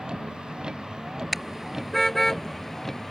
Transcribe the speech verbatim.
(no speech)